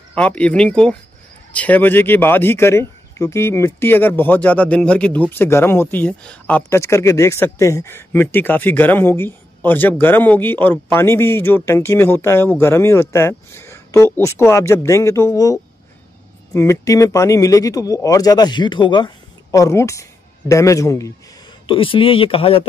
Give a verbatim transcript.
आप इवनिंग को छः बजे के बाद ही करें, क्योंकि मिट्टी अगर बहुत ज़्यादा दिन भर की धूप से गर्म होती है, आप टच करके देख सकते हैं मिट्टी काफ़ी गर्म होगी, और जब गर्म होगी और पानी भी जो टंकी में होता है वो गर्म ही होता है, तो उसको आप जब देंगे तो वो मिट्टी में पानी मिलेगी तो वो और ज़्यादा हीट होगा और रूट्स डैमेज होंगी। तो इसलिए ये कहा जाता है